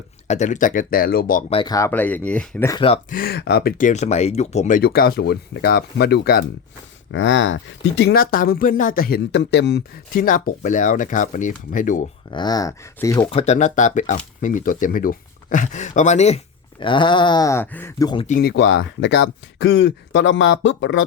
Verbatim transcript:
อาจจะรู้จักกันแต่โรบอก Minecraft อะไรอย่างนี้นะครับอ่าเป็นเกมสมัยยุคผมเลยยุคเก้าสิบนะครับมาดูกันอ่าจริงๆหน้าตาเพื่อนๆน่าจะเห็นเต็มๆที่หน้าปกไปแล้วนะครับอันนี้ผมให้ดูอ่าสี่หกเขาจะหน้าตาเป็นอ้าวไม่มีตัวเต็มให้ดู ประมาณนี้อ่าดูของจริงดีกว่านะครับคือตอนเอามาปุ๊บเรา